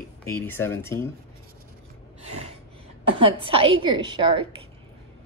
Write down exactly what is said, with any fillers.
eighty seventeen. A tiger shark.